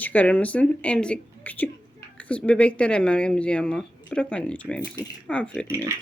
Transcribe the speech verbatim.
çıkarır mısın? Emzik küçük kız bebekler hemen emziyor ama. Bırak anneciğim emziği. Aferin.